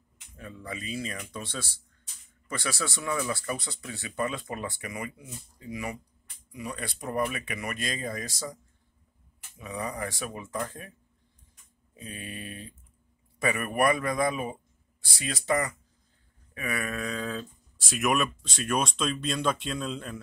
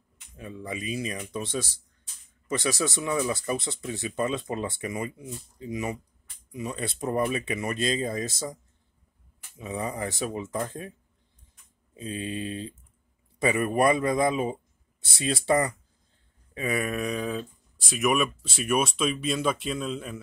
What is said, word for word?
en la línea. Entonces, pues esa es una de las causas principales por las que no, no, no es probable que no llegue a esa, ¿verdad? A ese voltaje. Y, pero igual, ¿verdad? Lo, si está, eh, si yo le, si yo estoy viendo aquí en el, en